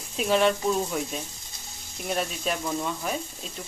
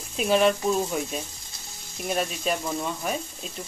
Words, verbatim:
চিঙৰাৰ পুৰু হৈ যায় চিঙৰা যেতিয়া বনোৱা হয় এইটো